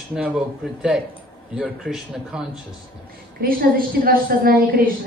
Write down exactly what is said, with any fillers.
Krishna will protect your Krishna consciousness. Кришна защитит ваше сознание Кришны.